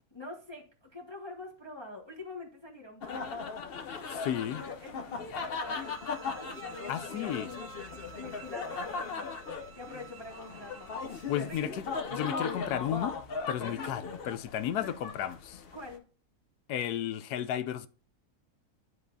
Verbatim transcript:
No sé, ¿qué otro juego has probado? Últimamente salieron. Sí. Ah, sí. ¿Qué aprovecho para comprarlo? Pues mira que yo me quiero comprar uno, pero es muy caro. Pero si te animas lo compramos. ¿Cuál? El Helldivers